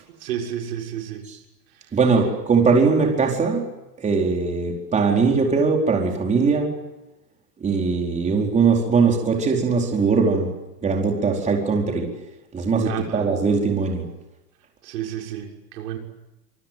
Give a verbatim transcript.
Sí, sí, sí, sí, sí. Bueno, compraría una casa eh, para mí, yo creo, para mi familia y un- unos buenos coches, unas Suburban grandotas, High Country, las más Ajá. equipadas de último año. Sí, sí, sí. Qué bueno.